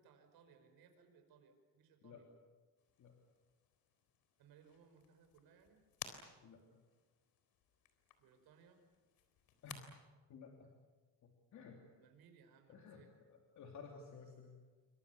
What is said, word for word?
بتاع ايطاليا لان هي في قلب ايطاليا جيش ايطاليا. لا لا. اما ليه الامم المتحده كلها يعني؟ لا. بريطانيا؟ لا. امال مين يا عم؟ الحرس السويسري.